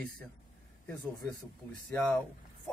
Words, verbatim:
resolver seu policial.